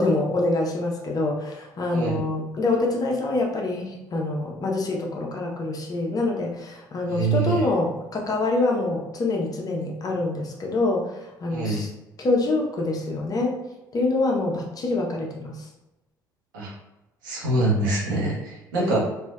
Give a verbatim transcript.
もお願いしますけど、あうん。の、で、お手伝いさんはやっぱり、あの、貧しいところから来るし、なので、あの、うん人とうん。の関わりはもう常に常にあるんですけど、あの、すうん。居住区ですよね。っていうのはもうばっちり分かれてます。あ、そうなんですね。なんか